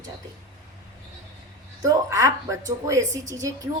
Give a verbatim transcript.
जाते। तो आप बच्चों को ऐसी चीज़ें क्यों